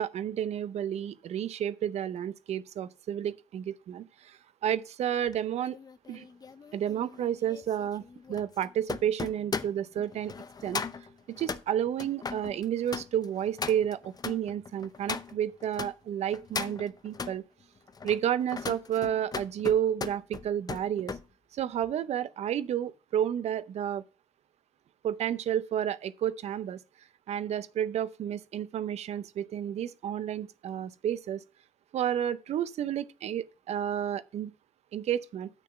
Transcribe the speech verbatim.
undeniably reshaped the landscapes of civic engagement. It's uh, demon- democratizes uh, the participation into the certain extent, which is allowing uh, individuals to voice their opinions and connect with uh, like-minded people, regardless of uh, uh, geographical barriers. So, however, I do ponder the potential for uh, echo chambers and the spread of misinformations within these online uh, spaces for uh, true civic uh, en- engagement.